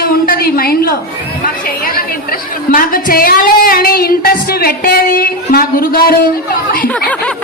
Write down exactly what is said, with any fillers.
ఉంటది మైండ్ లో. మాకు చేయాలి అనే ఇంట్రెస్ట్ పెట్టేది మా గురుగారు.